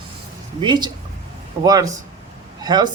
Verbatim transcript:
Which words have